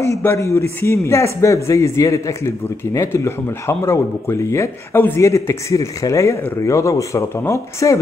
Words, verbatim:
هايبريوريثيميا لأسباب زي زيادة أكل البروتينات، اللحوم الحمراء والبقوليات، أو زيادة تكسير الخلايا، الرياضة والسرطانات.